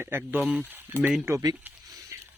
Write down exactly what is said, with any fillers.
একদম main topic